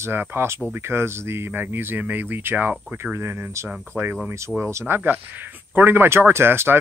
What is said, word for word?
uh, possible because the magnesium may leach out quicker than in some clay loamy soils. And I've got, according to my jar test, I've